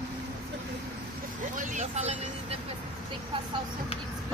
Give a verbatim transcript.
Ô, Liz, falando nisso, depois tem que passar o seu kit.